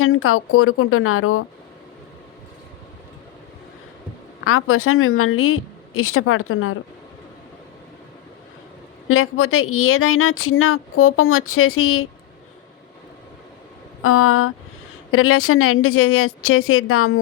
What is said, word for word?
కోరుకుంటున్నారో ఆ పర్సన్ మిమ్మల్ని ఇష్టపడుతున్నారు. లేకపోతే ఏదైనా చిన్న కోపం వచ్చేసి రిలేషన్ ఎండ్ చేసే చేసేద్దాము